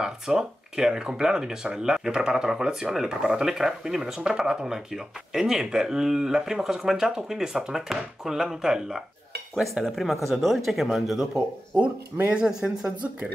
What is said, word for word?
marzo, che era il compleanno di mia sorella, le ho preparato la colazione, le ho preparato le crepe, quindi me ne sono preparato una anch'io. E niente, la prima cosa che ho mangiato quindi è stata una crepe con la Nutella. Questa è la prima cosa dolce che mangio dopo un mese senza zuccheri.